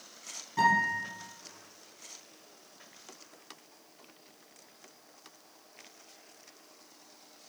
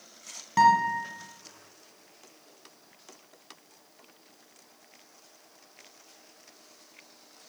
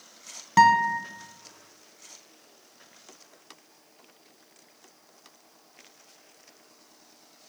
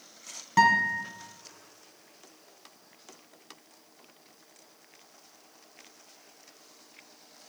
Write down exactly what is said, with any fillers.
(no speech)